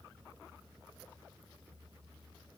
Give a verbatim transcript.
(no speech)